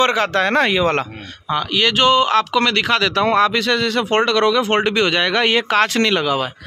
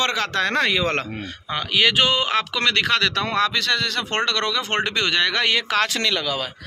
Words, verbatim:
Work आता है ना ये वाला। हाँ, ये जो आपको मैं दिखा देता हूँ, आप इसे जैसे फोल्ड करोगे फोल्ड भी हो जाएगा। ये कांच नहीं लगा हुआ है।